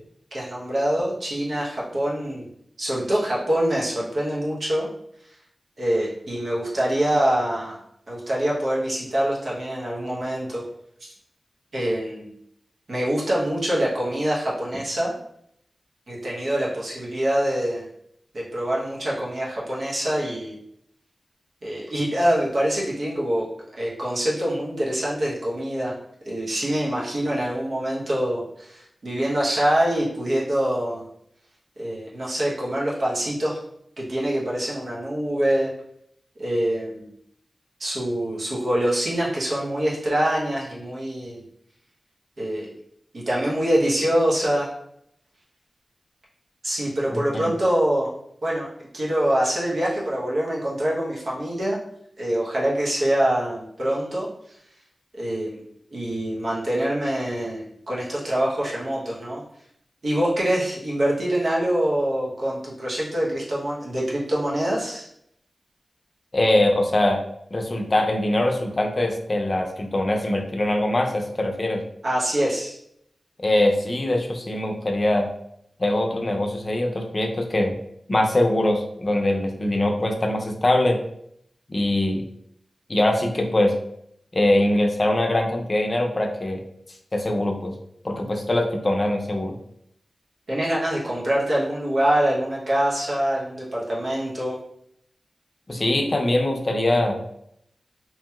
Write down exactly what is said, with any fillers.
que has nombrado, China, Japón, sobre todo Japón me sorprende mucho eh, y me gustaría, me gustaría poder visitarlos también en algún momento. Eh, me gusta mucho la comida japonesa, he tenido la posibilidad de, de probar mucha comida japonesa y, eh, y nada, me parece que tienen como eh, conceptos muy interesantes de comida. Eh, sí me imagino en algún momento viviendo allá y pudiendo, eh, no sé, comer los pancitos que tiene que parecen una nube, eh, su- sus golosinas que son muy extrañas y muy eh, y también muy deliciosas. Sí, pero por lo Entiendo. pronto, bueno, quiero hacer el viaje para volverme a encontrar con mi familia. Eh, ojalá que sea pronto eh, y mantenerme con estos trabajos remotos, ¿no? ¿Y vos querés invertir en algo con tu proyecto de, criptomo- de criptomonedas? Eh, o sea, resulta, el dinero resultante de las criptomonedas, invertirlo en algo más, ¿a eso te refieres? Así es. Eh, sí, de hecho sí me gustaría, tengo otros negocios ahí, otros proyectos que más seguros, donde el, el dinero puede estar más estable y, y ahora sí que pues eh, ingresar una gran cantidad de dinero para que sea seguro, pues, porque pues esto de las criptomonedas no es seguro. ¿Tenés ganas de comprarte algún lugar, alguna casa, algún departamento? Pues sí, también me gustaría